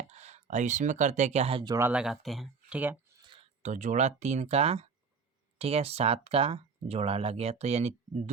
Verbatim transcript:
और इसमें करते क्या है, जोड़ा लगाते हैं। ठीक है, तो जोड़ा तीन का, ठीक है, सात का जोड़ा लग गया, तो यानी